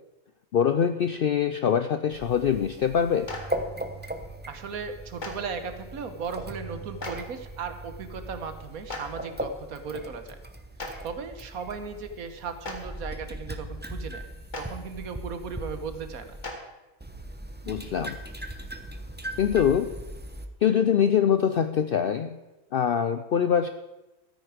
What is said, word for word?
বড় হয়ে কি সে সবার সাথে সহজে মিশতে পারবে? আসলে ছোটবেলায় একা থাকলেও বড় হলে নতুন পরিবেশ আর অভিজ্ঞতার মাধ্যমে সামাজিক দক্ষতা গড়ে তোলা যায়। তবে সবাই নিজেকে স্বাচ্ছন্দ্যের জায়গাটা কিন্তু তখন খুঁজে নেয়। তখন কিন্তু কেউ পুরোপুরিভাবে বদলে যায় না। বুঝলাম। কিন্তু কেউ যদি নিজের মতো থাকতে চায় আর পরিবার